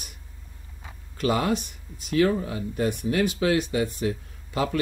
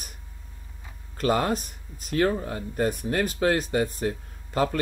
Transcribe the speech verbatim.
class. It's here, and that's the namespace. That's the public